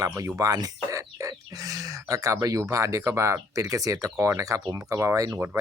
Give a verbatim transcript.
กลับมาอยู่บ้าน กลับมาอยู่บ้านเดี๋ยวก็มาเป็นเกษตรกรนะครับผมก็มาไว้หนวดไว้